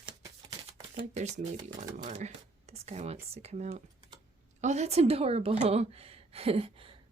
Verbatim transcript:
I feel like there's maybe one more. This guy wants to come out. Oh, that's adorable.